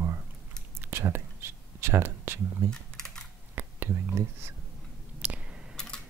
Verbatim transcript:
for challenge, challenging me doing this.